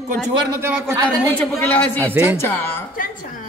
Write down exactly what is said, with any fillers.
Conchugar no te va a costar mucho porque le vas a decir ¿así? Chancha. Chancha.